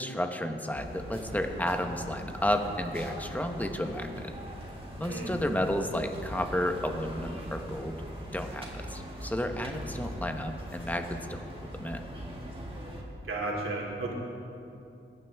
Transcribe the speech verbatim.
structure inside that lets their atoms line up and react strongly to a magnet. Most other metals like copper, aluminum, or gold don't have this, so their atoms don't line up and magnets don't pull them in. Gotcha. Okay.